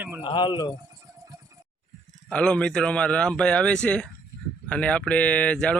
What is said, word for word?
હાલો હાલો મિત્રો, અમારા રામભાઈ આવે છે અને આપણે જાડો